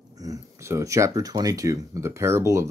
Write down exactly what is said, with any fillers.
So chapter twenty-two, the parable of